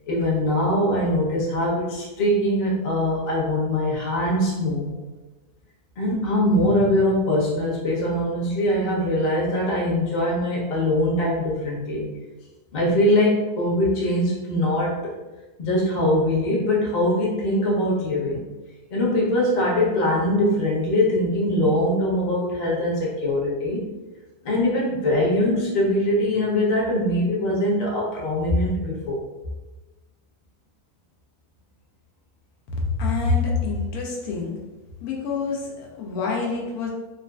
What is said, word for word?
Even now, I notice habits taking, uh, I want my hands more, and I'm more aware of personal space. And honestly, I have realized that I enjoy my alone time differently. I feel like COVID changed not just how we live, but how we think about living. You know, people started planning differently, thinking long term about health and security, and even valuing stability in a way that maybe wasn't a prominent before. And interesting because while it was